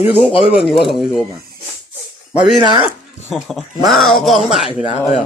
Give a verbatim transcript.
ยูทูบเขาไปเบิ่งอยู่ว่าส่งยูทูบมามาพี่นะมาเอากล้องมาพี่นะ